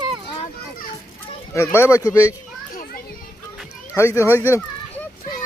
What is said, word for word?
Evet bay bay köpek. Hadi gidelim hadi gidelim.